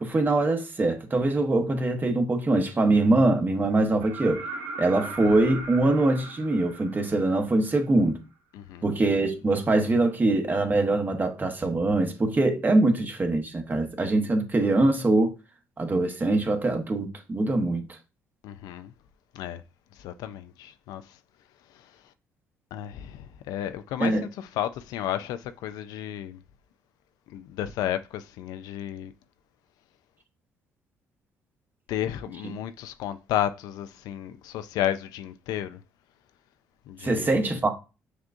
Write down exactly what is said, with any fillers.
Eu fui na hora certa. Talvez eu, eu poderia ter ido um pouquinho antes. Tipo, a minha irmã, minha irmã é mais nova que eu. Ela foi um ano antes de mim. Eu fui no terceiro ano, ela foi no segundo. Uhum. Porque meus pais viram que era melhor uma adaptação antes, porque é muito diferente, né, cara? A gente sendo criança ou adolescente ou até adulto, muda muito. Uhum. É, exatamente. Nossa. Ai, é, o que eu mais É, sinto falta, assim, eu acho essa coisa de dessa época, assim, é de ter muitos contatos, assim, sociais o dia inteiro. você De sente falta?